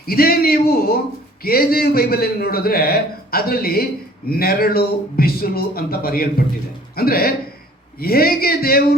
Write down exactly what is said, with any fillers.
ಇದೇ ನೀವು K J U ಬೈಬಲಲ್ಲಿ ನೋಡಿದ್ರೆ ಅದರಲ್ಲಿ ನೆರಳು ಬಿಸಿಲು ಅಂತ ಬರೆಯಲ್ಪಟ್ಟಿದೆ. ಅಂದರೆ ಹೇಗೆ ದೇವರು